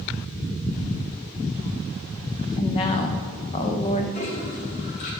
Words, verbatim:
And now, oh Lord,